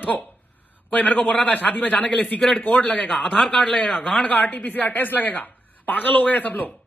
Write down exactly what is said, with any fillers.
कोई मेरे को बोल रहा था शादी में जाने के लिए सीक्रेट कोड लगेगा, आधार कार्ड लगेगा, गांड का आरटीपीसीआर टेस्ट लगेगा। पागल हो गए सब लोग।